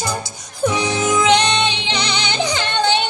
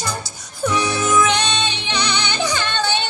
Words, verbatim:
Hooray and hallelujah.